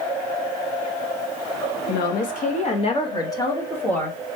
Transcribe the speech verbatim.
No, Miss Katie, I never heard tell of it before.